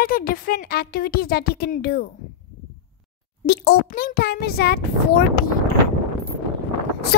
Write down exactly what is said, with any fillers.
are the different activities that you can do. The opening time is at four p m So